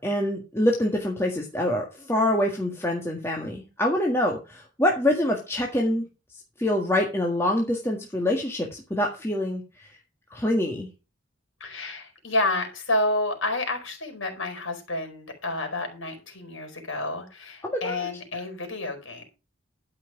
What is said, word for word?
and lived in different places that are far away from friends and family. I want to know, what rhythm of check-ins feel right in a long-distance relationships without feeling clingy? Yeah, so I actually met my husband uh, about nineteen years ago Oh my gosh. in a video game.